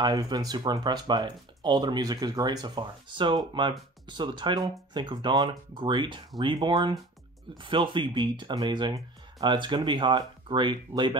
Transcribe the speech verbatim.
I've been super impressed by it. All their music is great so far. So my so the title, Think of Dawn, great. Reborn, filthy beat, amazing. Uh, it's gonna be hot, great. Lay back.